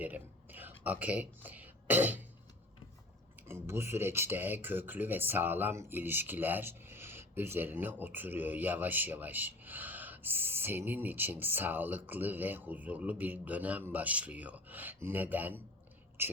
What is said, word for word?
derim. Okay. Bu süreçte köklü ve sağlam ilişkiler üzerine oturuyor yavaş yavaş. Senin için sağlıklı ve huzurlu bir dönem başlıyor. Neden?